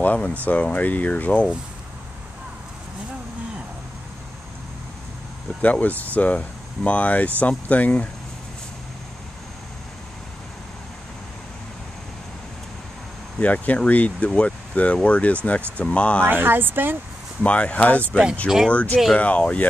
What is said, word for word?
eleven, so eighty years old. I don't know. But that was uh, my something. Yeah, I can't read what the word is next to my. My husband? My husband, husband George Bell. Yeah.